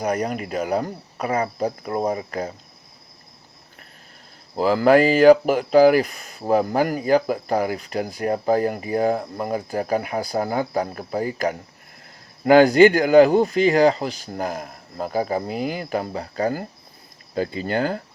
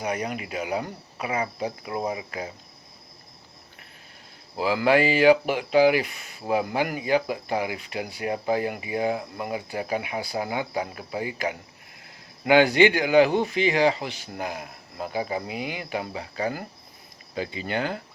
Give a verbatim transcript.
sayang di dalam kerabat keluarga. Wa man yaqtarif, wa man yaqtarif, dan siapa yang dia mengerjakan hasanatan, kebaikan, nazid lahu fiha husna, maka kami tambahkan baginya